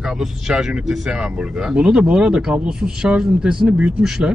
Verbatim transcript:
Kablosuz şarj ünitesi hemen burada. Bunu da bu arada kablosuz şarj ünitesini büyütmüşler.